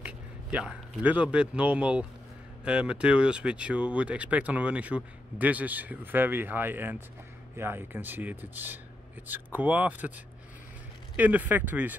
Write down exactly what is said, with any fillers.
yeah, little bit normal uh, materials which you would expect on a running shoe. This is very high end. Yeah, you can see it. It's it's crafted in the factories.